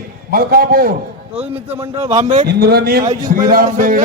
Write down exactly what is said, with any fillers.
मलकापूर मित्र मंडळ भांबेड इंद्रनील श्रीराम